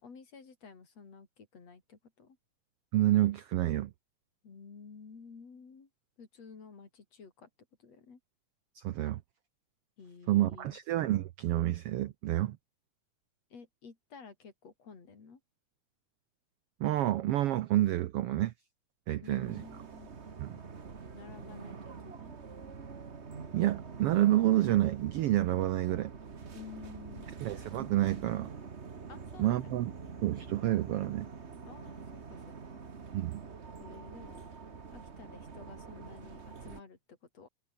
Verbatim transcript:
お店自体もそんな大きくないってこと？そんなに大きくないよ。うーん。普通の町中華ってことだよね。そうだよ。へそう、まあ、え。街では人気のお店だよ。え、行ったら結構混んでんの？まあ、まあまあ混んでるかもね。大体の時間。並ばないといけない？うんいや、並ぶほどじゃない。ギリ並ばないぐらい。うーん。店内狭くないから。あ、そうなんだ。まあまあ、そう人入るからね。あ、そっかそっか。うん。えーでも、秋田で人がそんなに集まるってことは